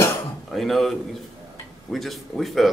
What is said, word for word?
you know, we just we felt